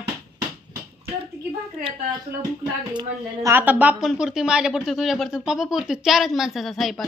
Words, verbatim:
करते की भाकरी आता तुला भूक लागली म्हणल्यानंतर आता बापून पुरती माझ्या पुरती तुझ्या पुरती पप्पा पुरती चारच माणसाचा स्वयंपाक